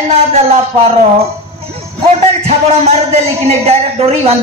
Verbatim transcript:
ना देला पारो गोटे छाबड़ा मार देली कि डायरेक्ट डोरी बांध